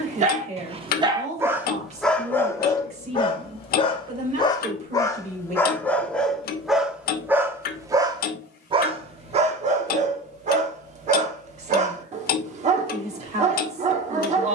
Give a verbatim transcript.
his hair, all the fox thrilled exceedingly, but the master proved to be wicked.